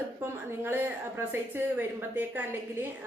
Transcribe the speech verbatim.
ഇപ്പം നിങ്ങൾ പ്രസവിച്ച് വരുമ്പോഴത്തേക്ക് അല്ലെങ്കിൽ